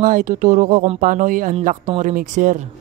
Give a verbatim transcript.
Nga, ituturo ko kung paano i-unlock tong remixer.